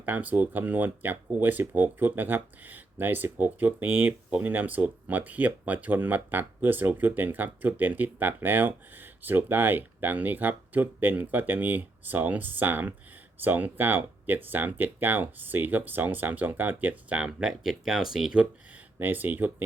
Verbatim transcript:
ตามสูตรคำนวณจับคู่ไว้สิบหกชุดนะครับในสิบหกชุดนี้ผมแนะนำสูตรมาเทียบมาชนมาตัดเพื่อสรุปชุดเด่นครับชุดเด่นที่ตัดแล้วสรุปได้ดังนี้ครับชุดเด่นก็จะมีสอง สาม สอง เก้า เจ็ด สาม เจ็ด เก้า สี่ครับสอง สาม สอง เก้า เจ็ด สามและเจ็ด เก้า สี่ชุดในสี่ชุด